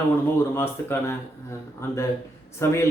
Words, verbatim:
உணவு ஒரு மாதத்துக்கான அந்த சமையல்